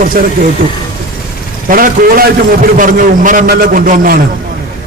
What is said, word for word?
കുറച്ചേരം കേട്ടു. വളരെ കൂളായിട്ട് മൂപ്പര് പറഞ്ഞു ഉമ്മർ എം എൽ എ കൊണ്ടുവന്നാണ്.